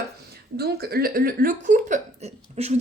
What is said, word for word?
Donc le, le, le couple, je vous